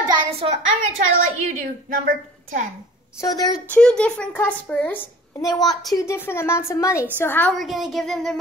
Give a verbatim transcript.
Dinosaur, I'm going to try to let you do number ten. So there are two different customers, and they want two different amounts of money. So how are we going to give them their money?